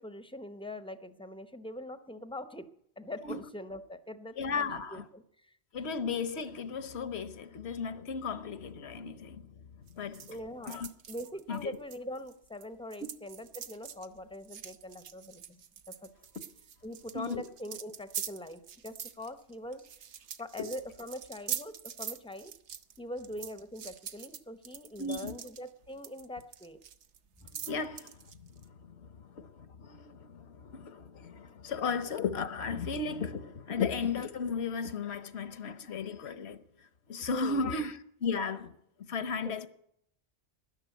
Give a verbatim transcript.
position in their like examination, they will not think about it at that position of the, at that uh, Yeah, situation. it was basic. It was so basic. There's nothing complicated or anything. But Yeah, basic we things that did. we read on seventh or eighth standard, that you know salt water is a great conductor of electricity. That's what he put on that thing in practical life, just because he was fro- as a, from a childhood from a child he was doing everything practically, so he learned that thing in that way. Yeah. So also, uh, I feel like at the end of the movie was much, much, much very good. Like so, Hmm. yeah, Farhan does